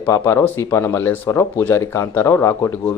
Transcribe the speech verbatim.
పాపారావు, సీపాన మల్లేశ్వరరావు, పూజారి కాంతారావు, రాకోటి గోవి